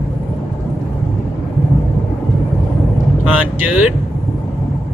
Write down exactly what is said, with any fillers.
Come on, dude.